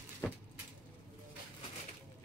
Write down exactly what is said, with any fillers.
(no speech)